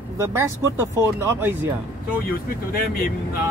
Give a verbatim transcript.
the best quarter phone of Asia. So you speak to them in uh